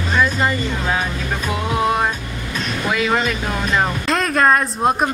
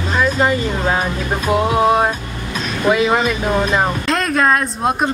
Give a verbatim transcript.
I saw you around here before. What do you want me to do now? Hey guys, welcome